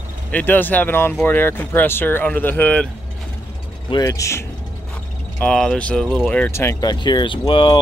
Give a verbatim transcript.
It does have an onboard air compressor under the hood, which uh, there's a little air tank back here as well.